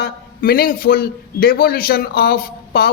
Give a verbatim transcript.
meaningful devolution of power.